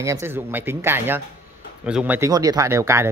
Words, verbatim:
anh em sẽ dùng máy tính cài nhá, dùng máy tính hoặc điện thoại đều cài được.